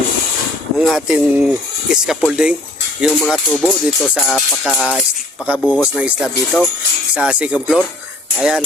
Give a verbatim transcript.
ang ating scaffolding, yung mga tubo dito sa paka, pakabuhos ng isla dito sa second floor. Ayan,